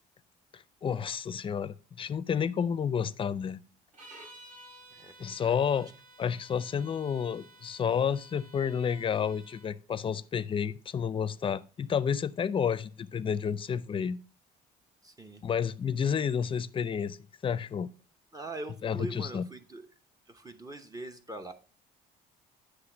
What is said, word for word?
Nossa senhora, acho que não tem nem como não gostar, né? Só, acho que só sendo, só se for legal e tiver que passar uns perrengues pra você não gostar. E talvez você até goste, dependendo de onde você veio. Sim. Mas me diz aí da sua experiência, o que você achou Ah, eu da terra do fui, tio mano. Eu Sam? fui, du- eu fui duas vezes pra lá.